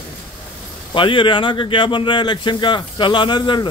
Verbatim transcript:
भाजी हरियाणा का क्या बन रहा है इलेक्शन का, कल आना रिजल्ट।